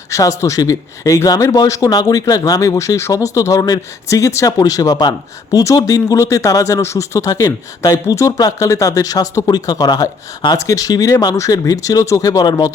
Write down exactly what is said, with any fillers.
স্বাস্থ্য শিবির। এই গ্রামের বয়স্ক নাগরিকরা গ্রামে বসেই সমস্ত ধরনের চিকিৎসা পরিষেবা পান। পুজোর দিনগুলোতে তারা যেন সুস্থ থাকেন, তাই পুজোর প্রাক্কালে তাদের স্বাস্থ্য পরীক্ষা করা হয়। আজকের শিবিরে মানুষের ভিড় ছিল চোখে পড়ার মতো।